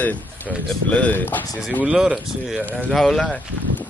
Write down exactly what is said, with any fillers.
Blood. Blood. Since he was little, shit, that's the whole life.